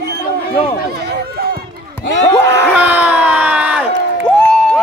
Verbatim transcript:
Yo.